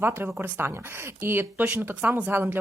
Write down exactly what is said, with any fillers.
два-три використання. І точно так само з гелем для